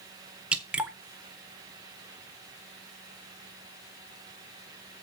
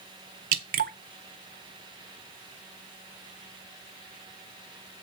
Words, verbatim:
(no speech)